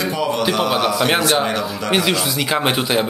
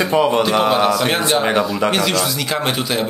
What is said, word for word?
typowo, typowa dla, dla Samyanga, więc już znikamy tutaj, aby